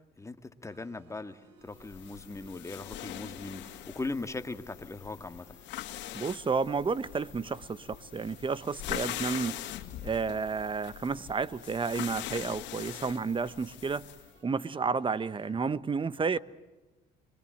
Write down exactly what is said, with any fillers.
اللي انت تتجنب بقى الاحتراق المزمن والارهاق المزمن وكل المشاكل بتاعه الارهاق عامه؟ بص، هو الموضوع بيختلف من شخص لشخص. يعني في اشخاص تلاقيها بتنام آه خمس ساعات وتلاقيها قايمه فايقه وكويسه وما عندهاش مشكله وما فيش اعراض عليها. يعني هو ممكن يقوم فايق